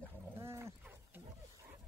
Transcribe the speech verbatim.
(no speech)